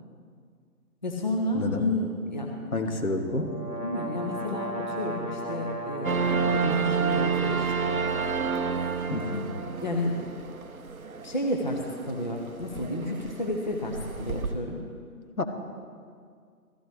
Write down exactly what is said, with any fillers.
Ve sonra neden? Ya, hangi sebep bu? Yani ya mesela atıyorum işte e, yani şey yetersiz kalıyor. Nasıl diyeyim? Kültür seviyesi yetersiz kalıyor atıyorum. Ha.